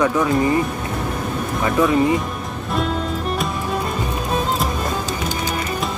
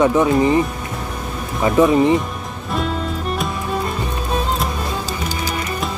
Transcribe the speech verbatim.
Kador ini, kador ini.